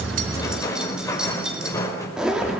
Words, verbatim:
(no speech)